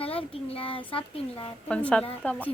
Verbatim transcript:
நல்லா இருக்கீங்களா? சாப்பிட்டீங்களா?